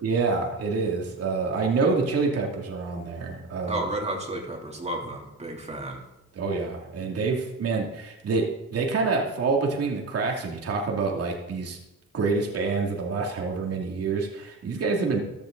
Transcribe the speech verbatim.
Yeah, it is. Uh, I know the Chili Peppers are on there. Oh, Um Red Hot Chili Peppers, love them, big fan. Oh yeah, and they've man, they they kind of fall between the cracks when you talk about like these greatest bands of the last however many years. These guys have been